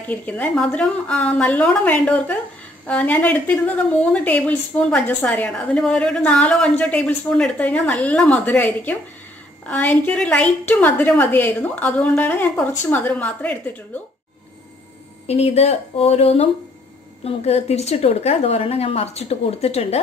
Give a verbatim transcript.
മധുരം നല്ലോണം വേണ്ടവർക്ക് ഞാൻ എടുത്തിരുന്നത് മൂന്ന് ടേബിൾ സ്പൂൺ പഞ്ചസാരയാണ്. അതിന് പകരം ഒരു നാലോ അഞ്ചോ ടേബിൾ സ്പൂൺ എടുത്തു കഴിഞ്ഞാൽ നല്ല മധുരമായിരിക്കും. എനിക്കൊരു ലൈറ്റ് മധുരം മതിയായിരുന്നു, അതുകൊണ്ടാണ് ഞാൻ കുറച്ച് മധുരം മാത്രമേ എടുത്തിട്ടുള്ളൂ. ഇനി ഇത് ഓരോന്നും നമുക്ക് തിരിച്ചിട്ട് കൊടുക്കാം. ഇത് ഒരെണ്ണം ഞാൻ മറിച്ചിട്ട് കൊടുത്തിട്ടുണ്ട്.